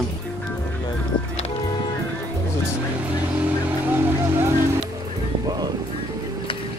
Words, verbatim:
Wow.